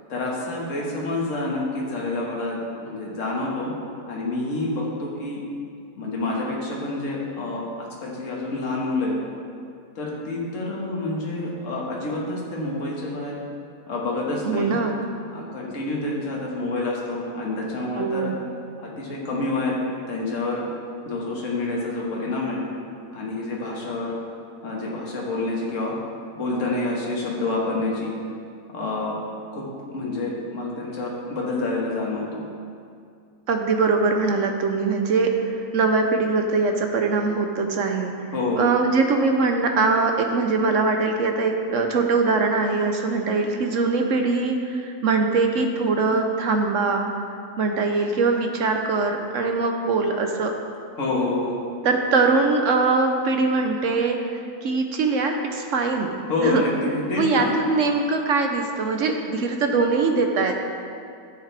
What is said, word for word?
तर असा गैरसमज अ, नक्कीच झालेला मला म्हणजे जाणवलं आणि मीही बघतो, की म्हणजे माझ्यापेक्षा पण जे अ, आजकालची अजून लहान मुलं आहेत, तर ती तर म्हणजे अ, अजिबातच त्या मोबाईलच्या बाहेर अ, बघतच हो नाही. ना. अ, कंटिन्यू त्यांच्या हातात मोबाईल असतो आणि त्याच्यामुळे तर हो. अतिशय कमी वयात त्यांच्यावर जो सोशल मीडियाचा जो परिणाम आहे आणि हे जे भाषा अ, जे भाषा बोलण्याची किंवा बोलताना असे शब्द वापरण्याची अ, खूप म्हणजे मला त्यांच्यावर बदल झालेला जाणवतो. अगदी बरोबर म्हणालात तुम्ही. म्हणजे नव्या पिढीवर तर याचा परिणाम होतच आहे. अ, हो. म्हणजे तुम्ही म्हणणं अ, एक म्हणजे मला वाटेल, की आता एक अ, छोटं उदाहरण आहे असं म्हणता येईल, की जुनी पिढी म्हणते, की थोडं थांबा म्हणता येईल किंवा विचार कर आणि मग बोल असं. हो, हो, हो. तर तरुण अ, पिढी म्हणते, की "चिल यार, इट्स फाईन." हो, मग नक्की. तेच ना. यातून नेमकं काय दिसतं? म्हणजे धीर तर दोन्हीही देतायत.